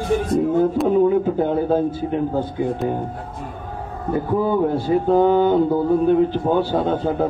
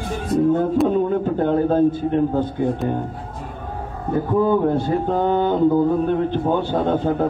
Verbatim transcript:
मैं तुहानूं हुणे पटियाले का इंसीडेंट दस के हटिया। देखो वैसे तो अंदोलन दे विच बहुत सारा साडा